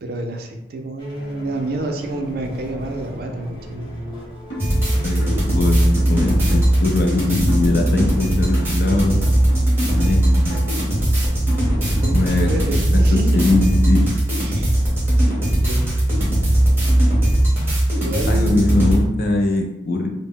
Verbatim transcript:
Pero el aceite como que me da miedo, así como que me caiga mal en la guata, ¿cachai? Por el curro ahí del aceite reciclado, la sostenibilidad. Algo que me gusta es curry.